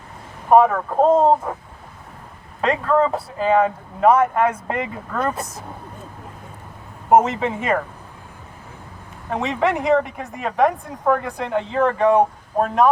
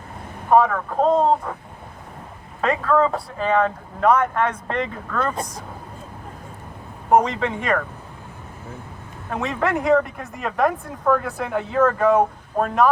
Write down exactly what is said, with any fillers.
hot or cold, big groups and not as big groups, but we've been here. And we've been here because the events in Ferguson a year ago were not